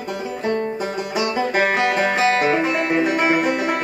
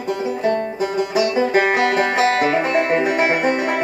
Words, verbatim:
(no speech)